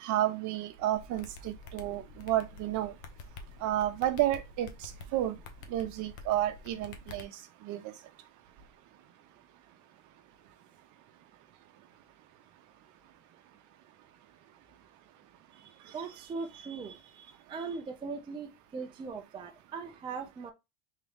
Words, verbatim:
how we often stick to what we know, uh, whether it's food, music, or even place we visit. That's so true. I'm definitely guilty of that. I have my